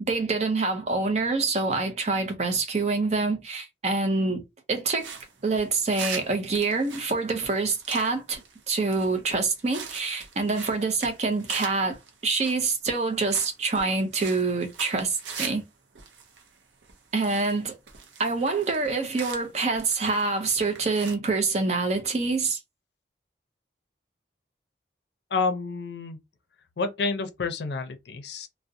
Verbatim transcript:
they didn't have owners, so I tried rescuing them. And it took, let's say, a year for the first cat to trust me. And then for the second cat, she's still just trying to trust me. And I wonder if your pets have certain personalities. Um, what kind of personalities?